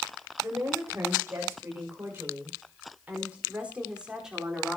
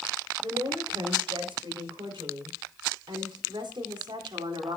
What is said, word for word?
The man returned to bed, breathing cordially, and resting his satchel on a rock.